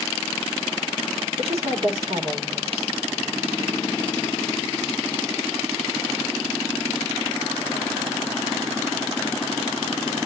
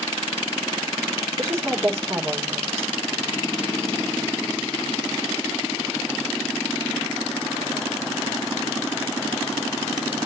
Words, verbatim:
which is my best pattern.